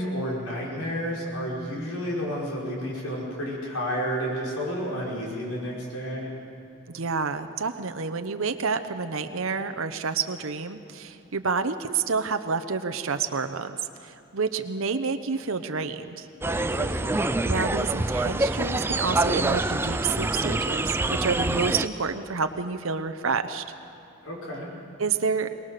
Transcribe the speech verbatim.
or nightmares are usually the ones that leave me feeling pretty tired and just a little uneasy the next day. Yeah, definitely. When you wake up from a nightmare or a stressful dream, your body can still have leftover stress hormones, which may make you feel drained. Now, these intense dreams can also interrupt your deep sleep stages, which are the most important for helping you feel refreshed. Okay. Is there